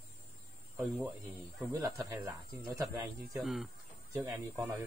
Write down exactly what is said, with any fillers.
hơi nguội thì không biết là thật hay giả, chứ nói thật với anh chứ chưa. Ừ. Trước em đi con nói với